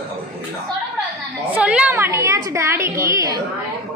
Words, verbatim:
சொல்லாமா நீயாச்சும் டாடிக்கு?